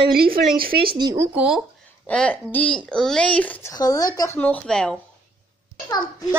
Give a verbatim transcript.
Mijn lievelingsvis, die oekel, uh, die leeft gelukkig nog wel.